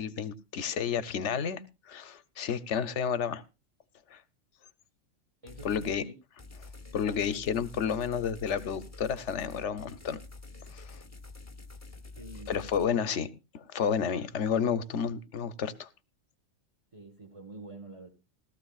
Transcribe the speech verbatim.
veintiséis a finales, si es que no se demora más. Por lo que por lo que dijeron, por lo menos desde la productora, se han demorado un montón. Sí. Pero fue buena, sí. Fue buena a mí. A mí igual me gustó, me gustó harto. Sí, sí, fue muy bueno, la verdad.